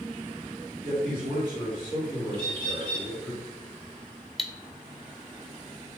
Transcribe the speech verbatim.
Yet these works are so humorous of character.